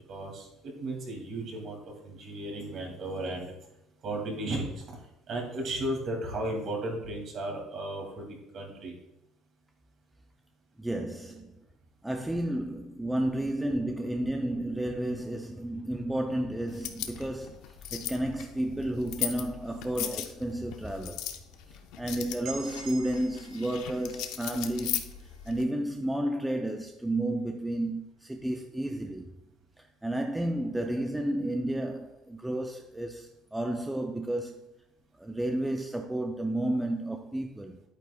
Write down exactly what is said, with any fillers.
because it means a huge amount of engineering manpower and coordinations, and it shows that how important trains are uh, for the country. Yes, I feel one reason because Indian Railways is important is because it connects people who cannot afford expensive travel, and it allows students, workers, families, and even small traders to move between cities easily. And I think the reason India grows is also because railways support the movement of people